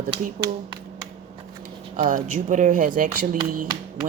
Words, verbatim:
the people. Uh, Jupiter has actually